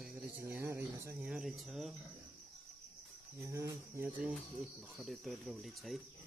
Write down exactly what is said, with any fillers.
चाहिँ यहाँ र यहाँ छ यहाँ रहेछ यहाँ यहाँ चाहिँ भर्खरै टोइलेट हुँदैछ है।